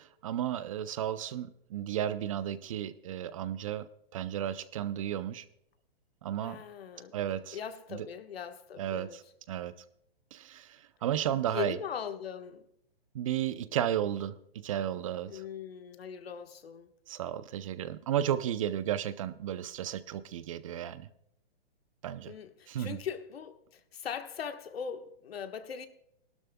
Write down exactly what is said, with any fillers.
Ama, eee, sağ olsun diğer binadaki, eee, amca pencere açıkken duyuyormuş ama He. evet, Yaz d tabii, yaz tabii, evet, evet. evet. Ama şu an daha Yeni mi iyi. aldın? Bir iki ay oldu. iki ay oldu, evet. Hımm, hayırlı olsun. Sağ ol, teşekkür ederim. Ama çok iyi geliyor gerçekten, böyle, strese çok iyi geliyor yani bence. Imm, çünkü bu sert sert o, eee, bateri